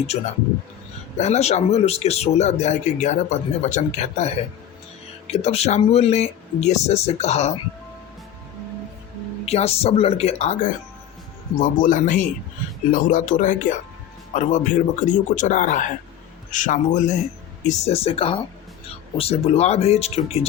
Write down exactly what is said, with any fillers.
चुना। पहला शामुएल उसके सोलह अध्याय के ग्यारह पद में वचन कहता है कि तब शामुएल ने यिशै से कहा, क्या सब लड़के आ गए? वह बोला, नहीं, लहुरा तो रह गया और वह भेड़ बकरियों को चरा रहा है। शामुएल ने यिशै से कहा, उसे बुलवा भेज, क्योंकि